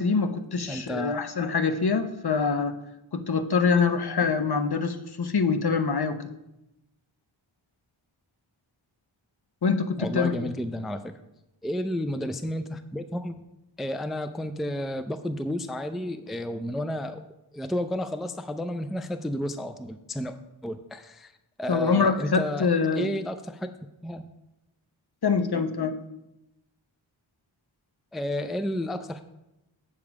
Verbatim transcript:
دي ما كنتش انت احسن حاجه فيها، فكنت بضطر يعني اروح مع مدرس خصوصي ويتابع معايا وكده. وانت كنت والله بتعمل جميل جدا على فكرة. ايه المدرسين اللي انت حبيتهم؟ آه، انا كنت آه، باخد دروس عادي، آه، ومن وانا يعتبر وانا خلصت حضانة من هنا خدت دروس على طول سنة اول. طب آه، عمرك انت خدت؟ ايه اكتر حاجة فيها؟ كمل كمل تمام. آه، ايه الاكتر